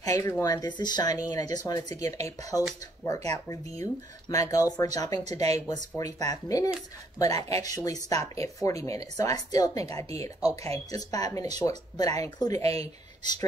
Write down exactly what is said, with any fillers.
Hey everyone, this is Shani and I just wanted to give a post-workout review. My goal for jumping today was forty-five minutes, but I actually stopped at forty minutes. So I still think I did okay, just five minutes short, but I included a stretch